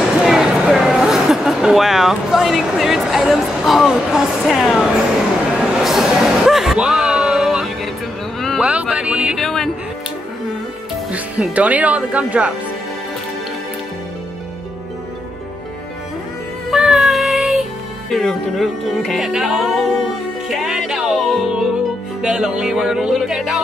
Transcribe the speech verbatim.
Clearance, girl. Wow. Finding clearance items all across town. Whoa. You get to, mm, well, buddy, what are you doing? Mm-hmm. Don't eat all the gumdrops. Bye. Cat dog, cat dog. The lonely word, little cat dog.